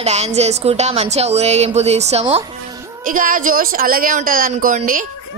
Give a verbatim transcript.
Dance చేసుకుంటా మంచిగా ఊరేగింపు తీస్తాము. ఇక జోష్ అలాగే ఉంటుంది అనుకోండి.